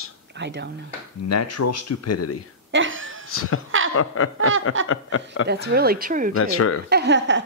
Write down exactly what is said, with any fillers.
I don't know. Natural stupidity. That's really true, too. That's true.